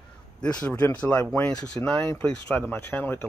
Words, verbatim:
This is Regenerative Life Wayne sixty-nine. Please subscribe to my channel. Hit the